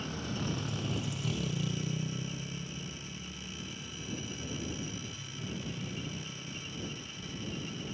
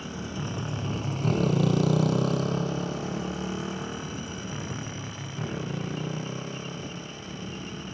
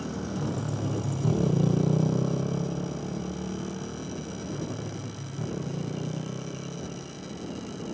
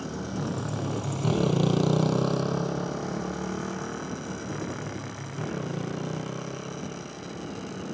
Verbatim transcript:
(no speech)